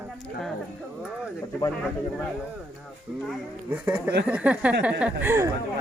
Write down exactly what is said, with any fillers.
ปัจจุบันเราจะยังได้เนาะ